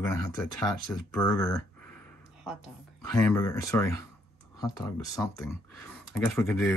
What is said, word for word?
We're gonna have to attach this burger. Hot dog. Hamburger, sorry, hot dog to something. I guess we could do